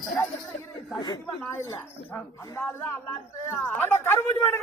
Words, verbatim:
சத்தியமா நான் இல்ல அந்த ஆளுதான் அல்லாட்டு அந்த கருமுஞ்சி